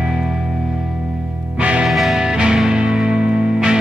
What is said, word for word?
(no speech)